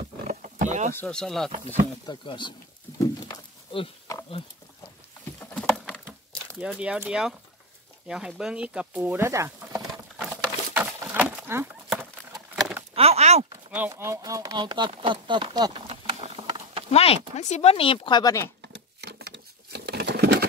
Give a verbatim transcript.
Laita se salatti sinne takaisin. Ui, ui. เดี๋ยวเดี๋ยวเดี๋ยวเดี๋ยวให้เบิ้งอีกกระปูแล้วจ้ะเอาเอาเอาเอาเอาเอาเอาตัดตัดตัดตัดไม่มันสิบ่หนีบคอยบ่เนี่ย